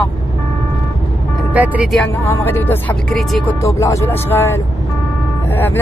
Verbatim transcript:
الباتري ديالنا ما غادي يبداو صحاب الكريتيك والدوبلاج والاشغال.